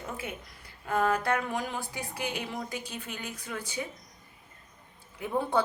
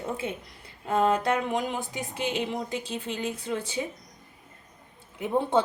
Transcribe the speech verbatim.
ওকে, তার মন মস্তিষ্কে এই মুহূর্তে কী ফিলিংস রয়েছে এবং